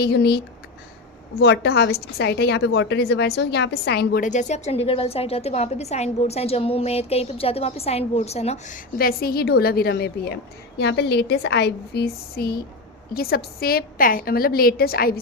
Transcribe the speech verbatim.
Unique water harvesting site है, यहाँ पे वाटर रिजर्वायर्स है। यहाँ पे साइन बोर्ड है, जैसे आप चंडीगढ़ वाली साइड जाते हैं वहाँ पे भी साइन बोर्ड्स हैं, जम्मू में कहीं पे भी जाते हैं वहाँ पे साइन बोर्ड्स हैं ना, वैसे ही धोलावीरा में भी है। यहाँ पे लेटेस्ट आई वी सी, ये सबसे मतलब लेटेस्ट आई वी